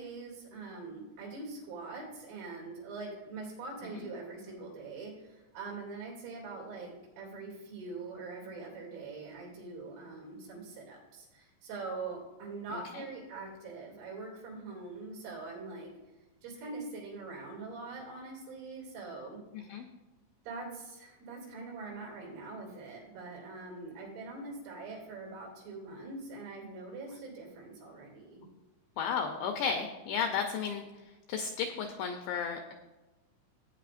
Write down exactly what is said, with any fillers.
days, um, I do squats, and like my squats I do every single day. Um, and then I'd say about like every few or every other day I do um, some sit-ups. So I'm not okay. very active. I work from home, so I'm like just kind of sitting around a lot, honestly. So mm-hmm. that's that's kind of where I'm at right now with it. But um, I've been on this diet for about two months, and I've noticed a difference already. Wow. Okay. Yeah, that's, I mean, to stick with one for